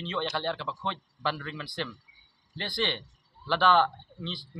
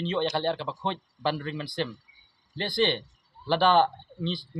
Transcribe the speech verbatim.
inyo ya kaliar ka bakhoj bandring mansem lese lada